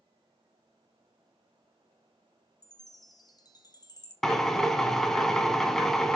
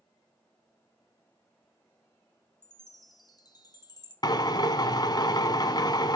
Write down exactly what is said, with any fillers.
(no speech)